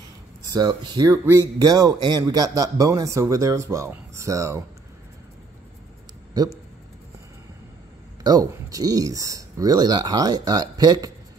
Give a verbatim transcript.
So here we go, and we got that bonus over there as well. So, oop. Oh, geez, really that high? Uh, pick,